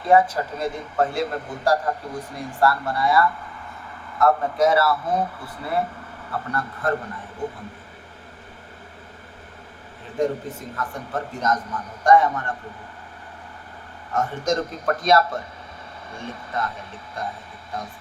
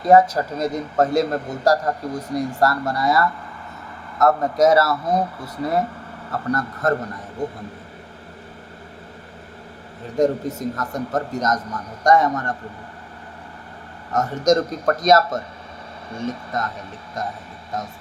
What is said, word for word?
किया। छठवें दिन पहले मैं बोलता था कि उसने इंसान बनाया, अब मैं कह रहा हूँ उसने अपना घर बनाया, वो हम हृदय रूपी सिंहासन पर विराजमान होता है हमारा प्रभु, और हृदय रूपी पटिया पर लिखता है लिखता है लिखता है